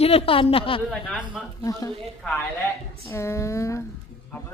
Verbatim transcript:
อยู่ในพันนะซื้ออันนั้นมาซื้อเอสขายแล้วเออ